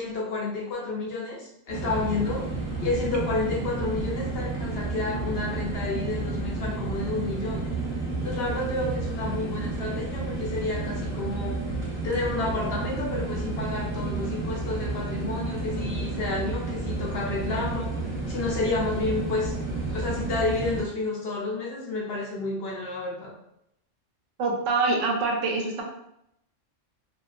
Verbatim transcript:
ciento cuarenta y cuatro millones, estaba viendo, y de ciento cuarenta y cuatro millones te alcanza a quedar una renta de dividendos mensual como de un millón. Entonces la verdad creo que es una muy buena estrategia porque sería casi como tener un apartamento pero pues sin pagar todos los impuestos de patrimonio, que si se dañó, que si toca arreglarlo, si no sería más bien pues, o sea, si te da dividendos fijos todos los meses me parece muy bueno la verdad. Total, aparte, eso está